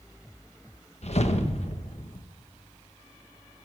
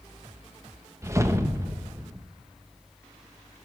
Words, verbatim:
(no speech)